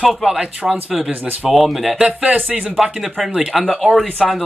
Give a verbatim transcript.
talk about their transfer business for one minute. Their first season back in the Premier League and they're already signed